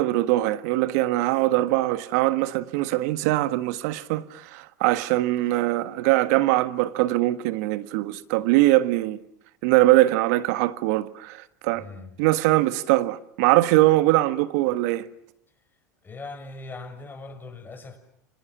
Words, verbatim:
بيرضاها، يعني يقول لك ايه انا هقعد اربعة وعشرين هقعد مثلا اتنين وسبعين ساعة في المستشفى عشان آه، أج- اجمع اكبر قدر ممكن من الفلوس. طب ليه يا ابني؟ ان انا بدأ كان عليك حق برضه. ففي مم. ناس فعلا بتستغرب، معرفش ده موجود عندكم ولا ايه. يعني هي عندنا برضو للأسف